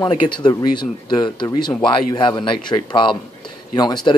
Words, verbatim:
want to get to the reason the, the reason why you have a nitrate problem. You know, instead of